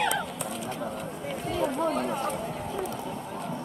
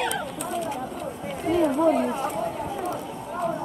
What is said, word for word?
Не,